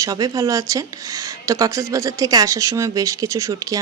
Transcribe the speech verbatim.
সবাই ভালো আছেন। তো কক্সবাজার থেকে আসার সময় বেশ কিছু শুটকি